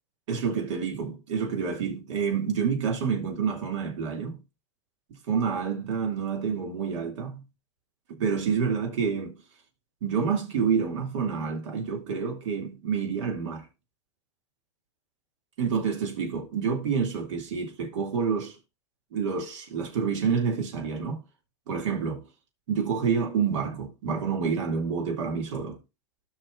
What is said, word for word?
Es lo que te digo, es lo que te iba a decir. Em, yo en mi caso me encuentro en una zona de playa. Zona alta, no la tengo muy alta, pero sí es verdad que yo más que huir a una zona alta, yo creo que me iría al mar. Entonces te explico, yo pienso que si recojo los, los, las provisiones necesarias, ¿no? Por ejemplo, yo cogería un barco, barco no muy grande, un bote para mí solo.